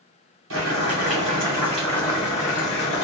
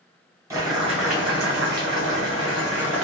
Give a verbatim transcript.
(no speech)